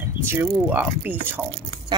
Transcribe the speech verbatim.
植物啊，蜱虫。